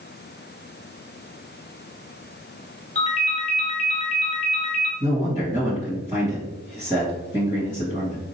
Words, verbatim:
No wonder no one could find it, he said, fingering his adornment.